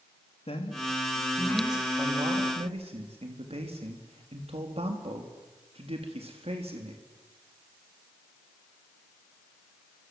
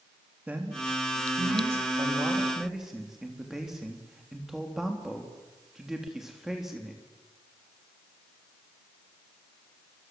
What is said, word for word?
Then he mixed a lot of medicines into a basin and told Bumpo to dip his face in it.